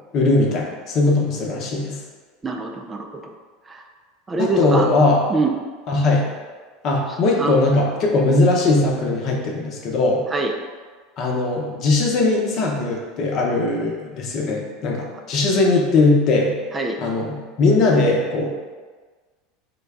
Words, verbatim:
売るみたいな、そういうこともするらしいです。なるほど、なるほど。あれですか？あとは、うん、あ、はい。あ、もう一個なんか結構珍しいサークルに入ってるんですけど、はい。あの、自主ゼミサークルってあるんですよね。なんか、自主ゼミって言って、はい。あの、みんなで、こ